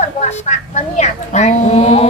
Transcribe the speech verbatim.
มันว่าปะมันเนี่ยมัน